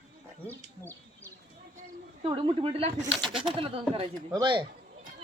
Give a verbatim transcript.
तेवढी मोठी मोठी लागते कसं त्याला दोन करायची